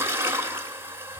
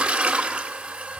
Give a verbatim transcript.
(no speech)